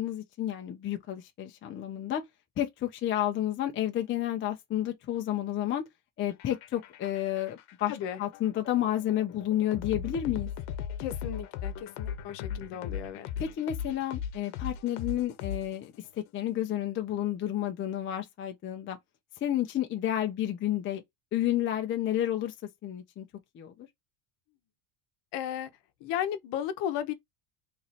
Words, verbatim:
için, yani, büyük alışveriş anlamında pek çok şeyi aldığınızdan evde genelde aslında çoğu zaman o zaman, eee, pek çok, eee, başlık Tabii. altında da malzeme bulunuyor diyebilir miyiz? Kesinlikle, kesinlikle o şekilde oluyor, evet. Peki, mesela, eee, partnerinin, eee, isteklerini göz önünde bulundurmadığını varsaydığında senin için ideal bir günde öğünlerde neler olursa senin için çok iyi olur? Eee, yani, balık olabi